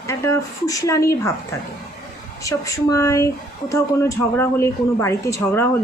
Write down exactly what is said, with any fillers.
একটা ফুসলানির ভাব থাকে। সব সময় কোথাও কোনো ঝগড়া হলে, কোনো বাড়িতে ঝগড়া হলে